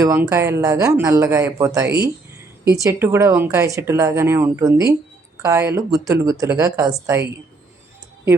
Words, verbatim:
వంకాయల్లాగా నల్లగా అయిపోతాయి. ఈ చెట్టు కూడా వంకాయ చెట్టు లాగానే ఉంటుంది. కాయలు గుత్తులు గుత్తులుగా కాస్తాయి.